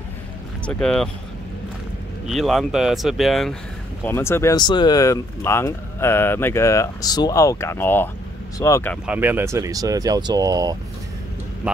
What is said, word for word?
这个宜兰的这边，我们这边是南呃那个苏澳港哦，苏澳港旁边的这里是叫做